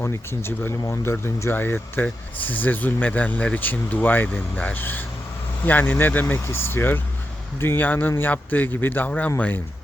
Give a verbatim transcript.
on ikinci bölüm on dördüncü ayette size zulmedenler için dua edin der. Yani ne demek istiyor? Dünyanın yaptığı gibi davranmayın.